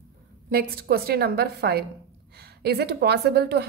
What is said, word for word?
Next, question number five. Is it possible to